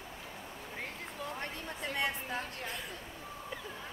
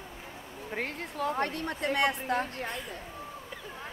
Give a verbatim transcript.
Priđi slobodno. Ajde, imate mesta.